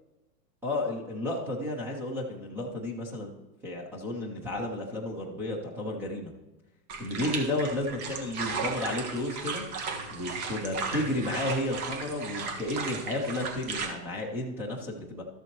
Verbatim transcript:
اه ال- اللقطه دي انا عايز اقول لك ان اللقطه دي مثلا في اظن ان في عالم الافلام الغربيه تعتبر جريمه. اللي بيجري دوت لازم تعمل الكاميرا عليه كلوز كده، وتبقى بتجري معاه هي الكاميرا، وكأن الحياه كلها بتجري مع- معاه، انت نفسك بتبقى